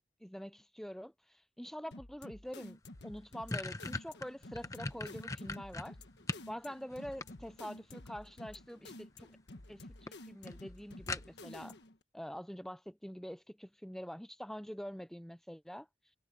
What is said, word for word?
İzlemek istiyorum. İnşallah bulur izlerim. Unutmam böyle. Çünkü çok böyle sıra sıra koyduğum filmler var. Bazen de böyle tesadüfi karşılaştığım işte çok eski Türk filmleri dediğim gibi mesela az önce bahsettiğim gibi eski Türk filmleri var. Hiç daha önce görmediğim mesela.